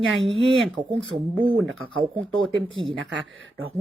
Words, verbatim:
ใหญ่แห้งเขาคงสมบูรณ์นะคะเขาคงโตเต็มที่นะคะดอก